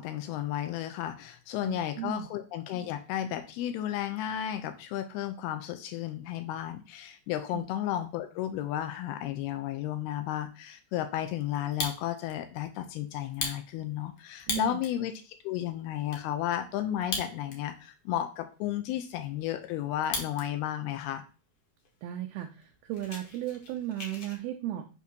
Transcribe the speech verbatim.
แต่งส่วนไว้เลยค่ะ ส่วนใหญ่ก็อืม คุยกันแค่อยากได้แบบที่ดูแลง่ายกับช่วยเพิ่มความสดชื่นให้บ้าน เดี๋ยวคงต้องลองเปิดรูปหรือว่าหาไอเดียไว้ล่วงหน้าบ้าง เผื่อไปถึงร้านแล้วก็จะได้ตัดสินใจง่ายขึ้นเนาะ อืม แล้วมีวิธีดูยังไงอะคะว่าต้นไม้แบบไหนเนี่ยเหมาะกับมุมที่แสงเยอะหรือว่าน้อยบ้างไหมคะ? ได้ค่ะ คือเวลาที่เลือกต้นไม้นะให้เหมาะ